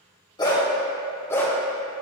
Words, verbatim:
(no speech)